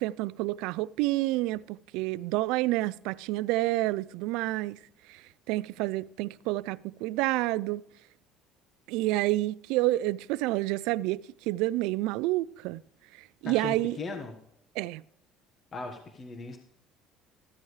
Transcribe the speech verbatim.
tentando colocar roupinha, porque dói, né, as patinhas dela e tudo mais. Tem que fazer, tem que colocar com cuidado. E aí que eu, eu tipo assim, ela já sabia que Kida é meio maluca. E aí pequeno? É. Ah, os pequenininhos.